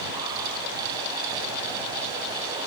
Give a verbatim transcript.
(no speech)